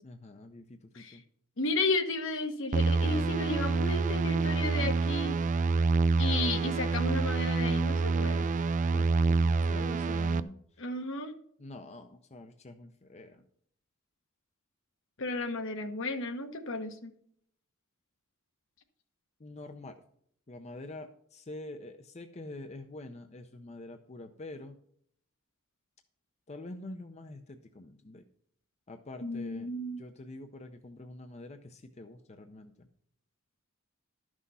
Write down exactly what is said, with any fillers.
Ajá, bien Fito Fito. Mira, yo te iba a decir, ¿y si nos llevamos el territorio de aquí y, y sacamos la madera de ahí, no se puede? Ajá. No, o sea, bicha es muy fea. Pero la madera es buena, ¿no te parece? Normal. La madera sé, eh, sé que es buena, eso es madera pura, pero tal vez no es lo más estético, ¿me entendéis? Aparte, Mm. yo te digo para que compres una madera que sí te guste realmente.